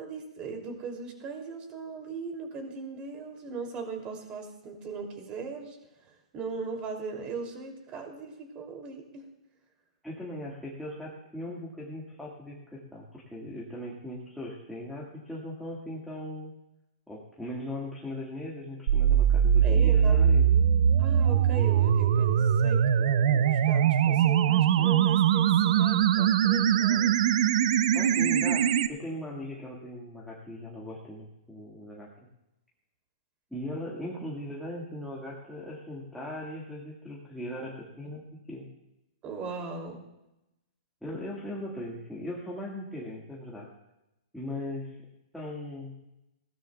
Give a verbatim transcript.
Educas os cães, eles estão ali no cantinho deles, não sobem para o sofá se tu não quiseres, não, não fazem, eles são educados e ficam ali. Eu também acho que aqueles gatos tinham um bocadinho de falta de educação, porque eu também conheço pessoas que têm gatos e que eles não são assim tão... ou pelo menos não andam por cima das mesas, nem por cima da bancada da comida. É, tá. Ah, ok, eu, eu pensei que os gatos fossem mais que não dessem ensinar praticamente. Ah, sim, dá. Eu tenho uma amiga que ela tem uma gatinha, ela gosta muito da gata. E ela, inclusive, já ensinou a gata a sentar e a fazer truques e a dar a patinha, não sei o quê. Uau! Eles, eles aprendem, sim. Eles são mais independentes, é verdade. Mas são...